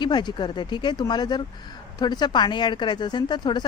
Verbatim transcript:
की भाजी करते. ठीक आहे. तुम्हाला जर थोडंसं पाणी ॲड करायचं असेल तर थोडंसं